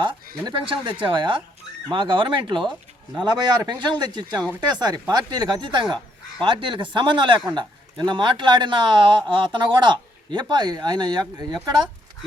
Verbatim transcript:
ఎన్ని పెన్షన్లు తెచ్చావా? మా గవర్నమెంట్లో నలభై ఆరు పెన్షన్లు తెచ్చి ఇచ్చాము ఒకటేసారి, పార్టీలకు అతీతంగా, పార్టీలకు సంబంధం లేకుండా. నిన్న మాట్లాడిన అతను కూడా ఏ పా ఆయన ఎక్కడ